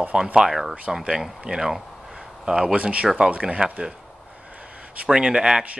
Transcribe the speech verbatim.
on fire or something, you know. I uh, wasn't sure if I was going to have to spring into action.